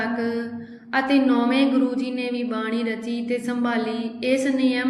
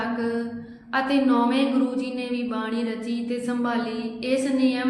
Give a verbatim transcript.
ਅਤੇ ਨੌਵੇਂ ਗੁਰੂ ਜੀ ਨੇ ਵੀ ਬਾਣੀ ਰਚੀ ਤੇ ਸੰਭਾਲੀ। ਇਸ ਨਿਯਮ